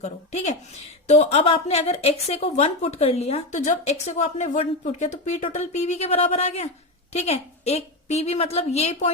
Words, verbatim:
करो, ठीक है। तो अब आपने अगर एक्स ए को वन पुट कर लिया, तो जब एक्स ए को आपने वन पुट किया तो पी टोटल पीवी के बराबर आ गया, ठीक है। एक पीवी मतलब ये पॉइंट